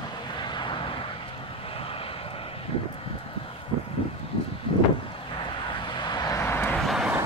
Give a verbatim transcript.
(no speech)